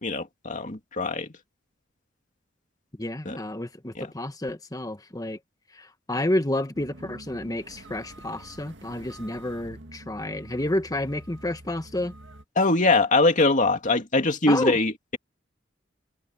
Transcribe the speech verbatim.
you know, um, dried. Yeah, Uh, uh, with with the yeah. pasta itself, like I would love to be the person that makes fresh pasta, but I've just never tried. Have you ever tried making fresh pasta? Oh yeah, I like it a lot. I I just use Oh, a